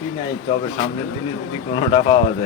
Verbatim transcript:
নাই, তবে সামনের দিনে যদি কোনোটা পাওয়া যায়।